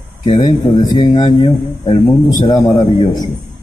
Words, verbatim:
que dentro de cien años el mundo será maravilloso.